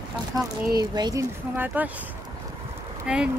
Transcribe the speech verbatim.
I'm currently waiting for my bus and